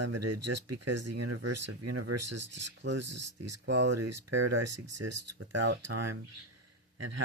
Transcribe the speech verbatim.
limited. Just because the universe of universes discloses these qualities, paradise exists without time and